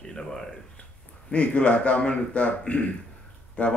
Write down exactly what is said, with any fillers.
siinä vaiheessa. Niin, kyllähän tämä on mennyt tämä, tämä